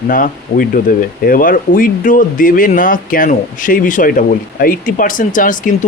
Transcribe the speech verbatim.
না উইথড্র দেবে। এবার উইথড্র দেবে না কেন সেই বিষয়টা বলি। এইট্টি পার্সেন্ট চান্স কিন্তু